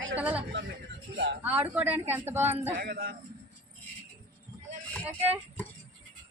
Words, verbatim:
ఆడుకోవడానికి ఎంత బాగుందో. ఓకే